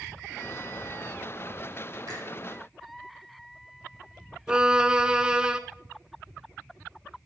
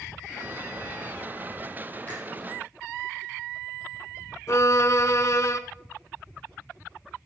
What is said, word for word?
(no speech)